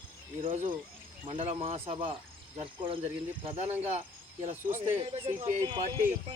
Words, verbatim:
ఈరోజు మండల మహాసభ జరుపుకోవడం జరిగింది. ప్రధానంగా ఇలా చూస్తే సిపిఐ పార్టీ